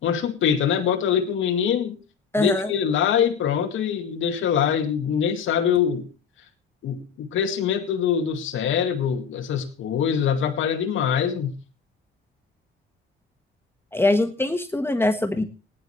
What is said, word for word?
uma chupeta, né? Bota ali pro menino, deixa Aham. ele lá e pronto, e deixa lá. E ninguém sabe o, o, o crescimento do, do cérebro, essas coisas, atrapalha demais. E a gente tem estudos, né, sobre